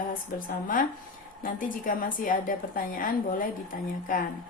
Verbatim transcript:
bahas bersama. Nanti jika masih ada pertanyaan boleh ditanyakan.